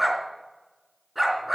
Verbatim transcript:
(no speech)